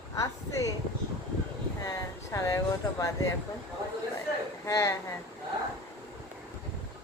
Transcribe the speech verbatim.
আসছে। হ্যাঁ, সাড়ে এগারোটা বাজে এখন। হ্যাঁ হ্যাঁ।